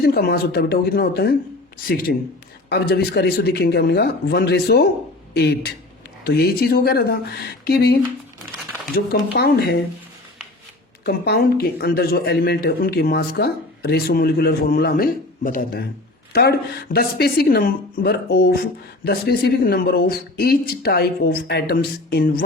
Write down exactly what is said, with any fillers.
का मास होता है बेटा वो कितना होता है सिक्सटीन। अब जब इसका रेशो देखेंगे हमने कहा वन रेशो एट, तो यही चीज वो कह रहा था कि भी जो कंपाउंड है, कंपाउंड के अंदर जो एलिमेंट है उनके मास का रेशो मोलिकुलर फॉर्मूला हमें बताता है। Third, the specific number of the specific number of each type of atoms in